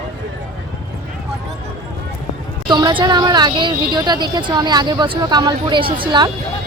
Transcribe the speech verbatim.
তোমরা যারা আমার আগের ভিডিওটা দেখেছো, আমি আগের বছরও কামালপুর এসেছিলাম।